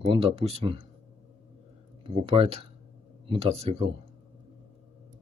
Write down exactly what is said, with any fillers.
Он, допустим, покупает мотоцикл.